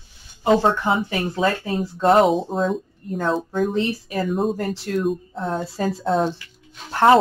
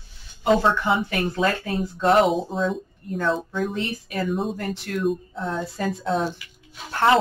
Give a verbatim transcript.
overcome things, let things go, re, you know, release and move into a sense of power.